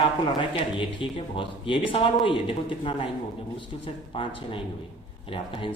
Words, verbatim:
आपको लग रहा है कि यार ये ठीक है बहुत, ये भी सवाल वही है, देखो कितना लाइन हो गया, मुश्किल से पाँच छः लाइन हुई। अरे आपका